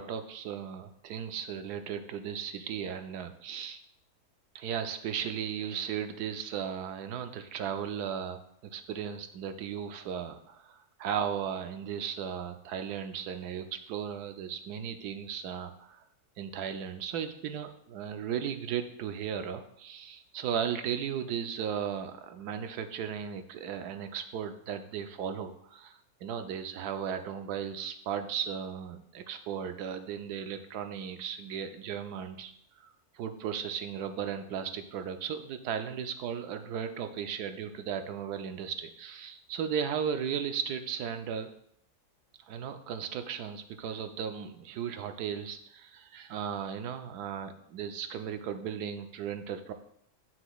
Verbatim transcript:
of uh, things related to this city. And uh, yeah, especially you said this, uh, you know, the travel uh, experience that you've uh, have uh, in this uh, Thailand, and you explore uh, there's many things uh, in Thailand. So it's been a, uh, really great to hear. Uh, so I'll tell you this uh, manufacturing ex- uh, and export that they follow. You know, they have automobiles parts uh, export, uh, then the electronics, ge- Germans, food processing, rubber and plastic products. So the Thailand is called a Red of Asia due to the automobile industry. So they have a real estates and uh, you know constructions because of the m- huge hotels. Uh, you know uh, this chemical building, rental property.